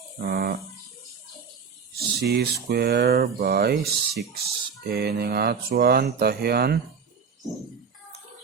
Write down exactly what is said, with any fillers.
c square by six. E ni nga chuan ta hian